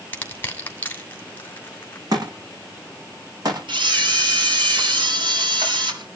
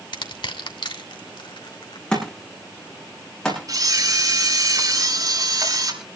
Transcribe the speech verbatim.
(no speech)